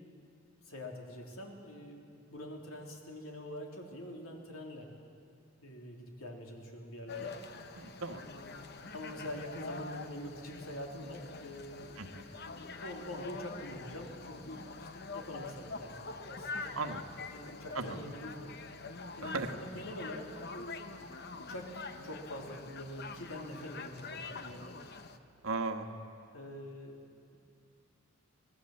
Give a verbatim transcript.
seyahat edeceksem e, buranın tren sistemi genel olarak çok iyi. O yüzden trenle e, gidip gelmeye çalışıyorum bir yerlere. Tamam. Ama mesela yakın zamanda bir yurt dışı bir seyahatim var. O konuda uçak kullanacağım. Yapalım mesela. Anladım. Gene gene uçak çok fazla kullanılıyor ki ben nefret ediyorum. Aa.